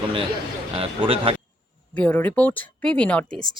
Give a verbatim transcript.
করে থাকে। Bureau report, PV north east.